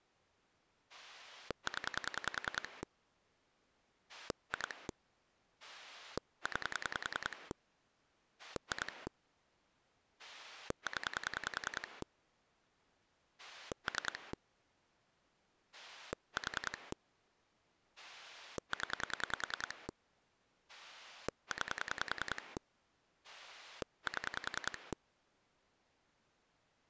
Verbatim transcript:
(no speech)